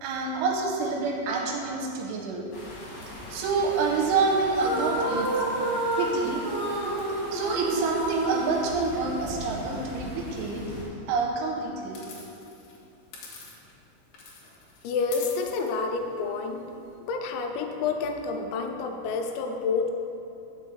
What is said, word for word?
and also celebrate achievements together. So, uh, resolving a conflicts quickly, so it's something a virtual work struggle to replicate uh, completely. Yes, that's a valid point. But hybrid work can combine the best of both